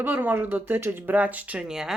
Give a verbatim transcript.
Wybór może dotyczyć brać czy nie.